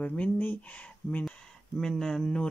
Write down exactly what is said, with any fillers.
مني من من النور